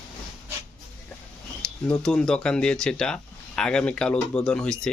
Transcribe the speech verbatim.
নতুন দোকান দিয়েছে, এটা আগামীকাল উদ্বোধন হয়েছে।